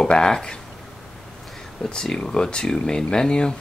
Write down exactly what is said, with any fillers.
Go back. Let's see, we'll go to main menu.